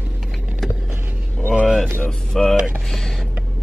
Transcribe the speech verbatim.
What the fuck?